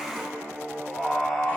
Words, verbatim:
(no speech)